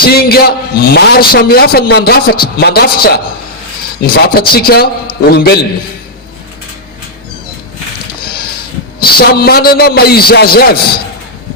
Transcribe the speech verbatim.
kinga maro samihafa ny mandrafatra mandrafitra ny vatantsika olombelona. Samy manana maizy azy avy